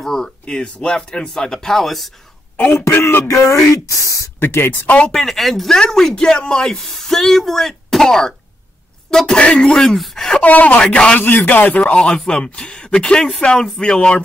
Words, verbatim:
whoever is left inside the palace, open the gates! The gates open, and then we get my favorite part. The penguins! Oh my gosh, these guys are awesome. The king sounds the alarm